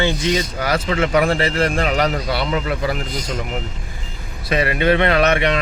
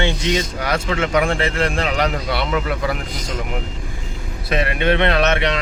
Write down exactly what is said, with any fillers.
GH ஹாஸ்பிட்டலில் பிறந்த டயத்தில் இருந்தால் நல்லா இருந்திருக்கும், ஆம்பளை பிள்ளை பிறந்திருக்குன்னு சொல்லும் போது. ஸோ ரெண்டு பேருமே நல்லா இருக்காங்க.